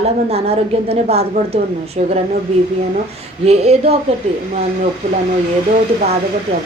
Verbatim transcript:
చాలామంది అనారోగ్యంతోనే బాధపడుతూ ఉన్నాం. షుగర్ అనో, బీపీ అనో, ఏదో ఒకటి మా నొప్పులను ఏదో ఒకటి బాధపడుతూ